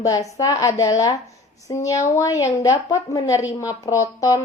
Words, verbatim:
Basa adalah senyawa yang dapat menerima proton